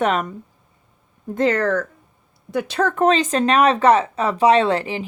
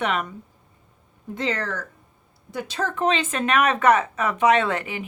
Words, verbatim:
um, they're the turquoise, and now I've got a violet in